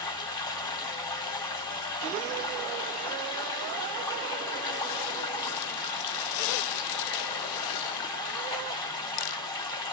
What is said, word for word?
(no speech)